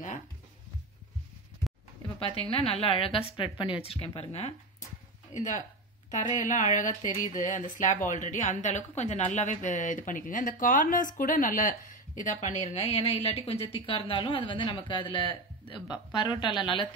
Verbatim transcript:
இப்போ பார்த்தீங்கன்னா நல்லா அழகாக ஸ்ப்ரெட் பண்ணி வச்சுருக்கேன் பாருங்கள். இந்த தரையெல்லாம் அழகாக தெரியுது அந்த ஸ்லாப் ஆல்ரெடி. அந்த அளவுக்கு கொஞ்சம் நல்லாவே இது பண்ணிக்கோங்க. இந்த கார்னர்ஸ் கூட நல்லா இதாக பண்ணிடுங்க. ஏன்னா இல்லாட்டி கொஞ்சம் திக்காக இருந்தாலும் அது வந்து நமக்கு அதில் பரோட்டாவில் நல்லா